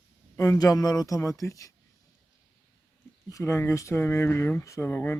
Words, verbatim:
Ön camlar otomatik. Şuradan gösteremeyebilirim. Kusura bakmayın.